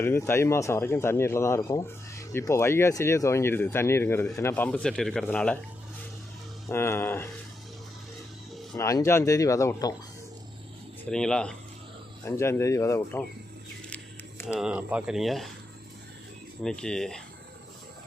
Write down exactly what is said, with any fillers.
இது தை மாதம் வரைக்கும் தண்ணீரில் தான் இருக்கும். இப்போ வைகாசிலேயே துவங்கிடுது தண்ணீருங்கிறது, ஏன்னா பம்பு செட் இருக்கிறதுனால. அஞ்சாந்தேதி விதை விட்டோம், சரிங்களா? அஞ்சாந்தேதி விதை விட்டோம். பார்க்குறீங்க, இன்றைக்கி